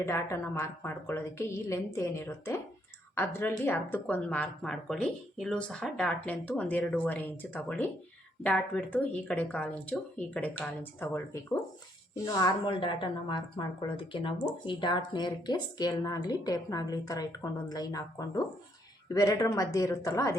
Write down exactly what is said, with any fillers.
ಡಾಟನ್ನು mark ಮಾಡ್ಕೊಳ್ಳೋದಕ್ಕೆ ಈ length ಏನಿರುತ್ತೆ ಅದರಲ್ಲಿ ಅರ್ಧಕ್ಕೊಂದು ಮಾರ್ಕ್ ಮಾಡ್ಕೊಳ್ಳಿ. ಇಲ್ಲೂ ಸಹ ಡಾಟ್ ಲೆಂತು ಒಂದು ಎರಡೂವರೆ ಇಂಚು ತಗೊಳ್ಳಿ. ಡಾಟ್ ಬಿಡ್ತು ಈ ಕಡೆ ಕಾಲು ಇಂಚು ಈ ಕಡೆ ಕಾಲು ಇಂಚು ತಗೊಳ್ಬೇಕು. ಇನ್ನು ಆರ್ಮೋಲ್ ಡಾಟನ್ನು ಮಾರ್ಕ್ ಮಾಡ್ಕೊಳ್ಳೋದಕ್ಕೆ ನಾವು ಈ ಡಾಟ್ ನೇರಕ್ಕೆ ಸ್ಕೇಲ್ನಾಗಲಿ ಟೇಪ್ನಾಗಲಿ ಈ ಥರ ಇಟ್ಕೊಂಡು ಒಂದು ಲೈನ್ ಹಾಕ್ಕೊಂಡು ಇವೆರಡರ ಮಧ್ಯೆ ಇರುತ್ತಲ್ಲ